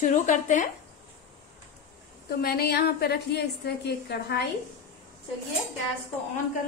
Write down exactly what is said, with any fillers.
शुरू करते हैं। तो मैंने यहाँ पे रख लिया इस तरह की एक कढ़ाई। चलिए गैस को ऑन कर